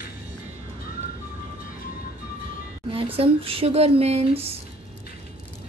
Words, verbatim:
Add some sugar mints.